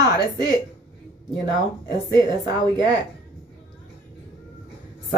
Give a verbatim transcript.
That's it. You know, that's it. That's all we got.